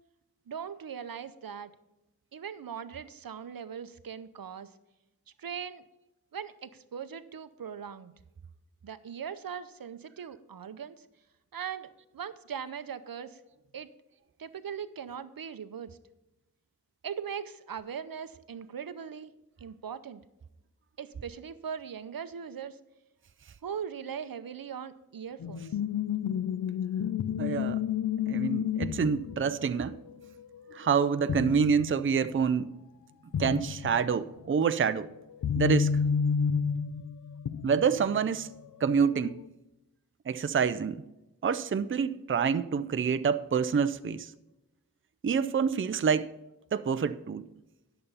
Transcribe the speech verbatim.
Don't realize that even moderate sound levels can cause strain when exposure to prolonged. The ears are sensitive organs, and once damage occurs, it typically cannot be reversed. It makes awareness incredibly important, especially for younger users who rely heavily on earphones. Uh, yeah, I mean, it's interesting, na? How the convenience of earphone can shadow, overshadow the risk. Whether someone is commuting, exercising, or simply trying to create a personal space, earphone feels like the perfect tool.